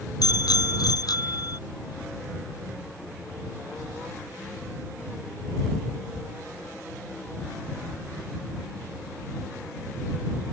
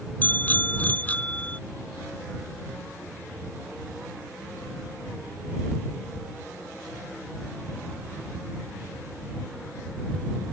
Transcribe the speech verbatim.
(no speech)